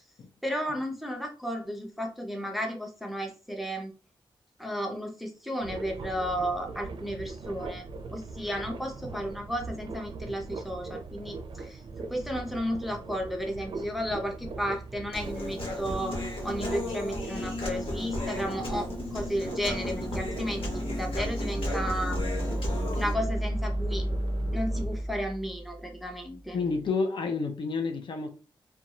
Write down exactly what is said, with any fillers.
Però non sono d'accordo sul fatto che magari possano essere, uhm, un'ossessione per alcune persone, ossia non posso fare una cosa senza metterla sui social, quindi su questo non sono molto d'accordo. Per esempio, se io vado da qualche parte non è che mi metto ogni due giorni a mettere una storia su Instagram o cose del genere, perché altrimenti davvero diventa una cosa senza cui non si può fare a meno praticamente. Quindi tu hai un'opinione, diciamo